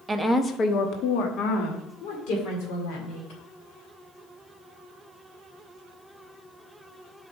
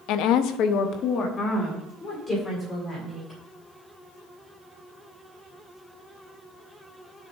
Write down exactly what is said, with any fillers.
And as for your poor arm, what difference will that make?